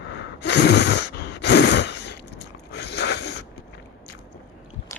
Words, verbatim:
(no speech)